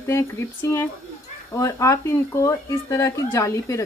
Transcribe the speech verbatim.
crispy हैं और आप इनको इस तरह की जाली पे